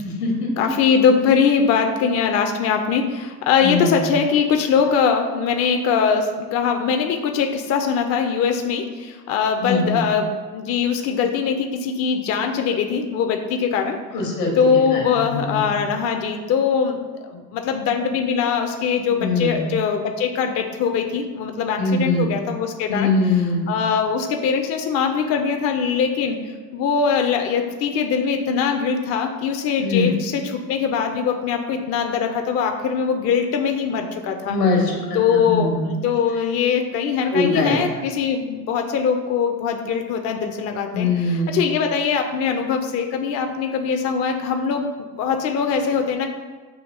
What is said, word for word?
काफ़ी दुःख भरी बात कही है लास्ट में आपने। अ, ये तो सच है कि कुछ लोग अ, मैंने एक अ, स कहा मैंने भी कुछ एक किस्सा सुना था यूएस में ही अ, बल्द अ, जी उसकी गलती नहीं थी, किसी की जान चली गई थी वो व्यक्ति के कारण। तो उस व्यक्ति के व कारण। हुँ। अ, हाँ जी, तो मतलब दंड भी मिला, उसके जो बच्चे हुँ। जो बच्चे का डेथ हो गई थी, वो मतलब हुँ, एक्सीडेंट हो हुँ। गया था वो उसके कारण। हुँ। अ, उसके पेरेंट्स ने उसे माफ़ भी कर दिया था, लेकिन वो ल व्यक्ति के दिल में इतना गिल्ट था कि उसे जेल हुँ। से छूटने के बाद भी वो अपने आप को इतना अंदर रखा था, वो आखिर में वो गिल्ट में ही मर चुका था। मर चुका तो था। हुँ। तो ये कहीं है कहीं होता है। है किसी बहुत से लोग को बहुत गिल्ट होता है, दिल से लगाते हैं। अच्छा हुँ। ये बताइए अपने अनुभव से कभी आपने कभी ऐसा हुआ है कि हम लोग बहुत से लोग ऐसे होते हैं ना